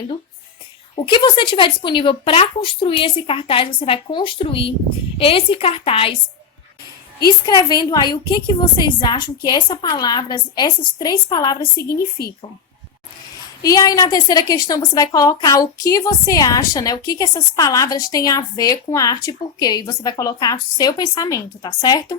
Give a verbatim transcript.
O que você tiver disponível para construir esse cartaz, você vai construir esse cartaz escrevendo aí o que, que vocês acham que essa palavra, essas três palavras significam. E aí na terceira questão você vai colocar o que você acha, né? O que, que essas palavras têm a ver com a arte e por quê. E você vai colocar o seu pensamento, tá certo?